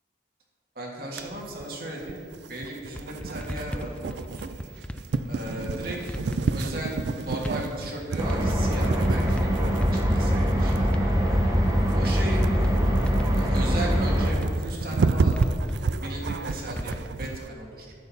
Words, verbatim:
Ben karşılamam, sana şöyle diyeyim. Beylikdüzü'nde bir tane yer var. Ee, direkt özel normal tişörtleri var. Siyah ve o şey özel önce otuz tane falan bilindik desen diye Batman olur.